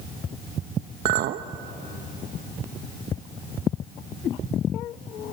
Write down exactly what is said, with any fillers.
(no speech)